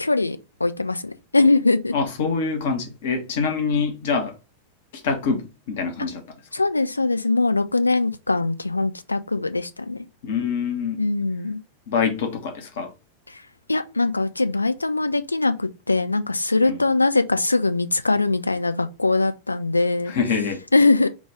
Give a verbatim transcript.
距離置いてますね。あ、そういう感じ。え、ちなみにじゃあ帰宅部みたいな感じだったんですか？そうですそうです。もうろくねんかん基本帰宅部でしたね。うーん。うん、バイトとかですか？いや、なんかうちバイトもできなくって、なんかするとなぜかすぐ見つかるみたいな学校だったんで、へへ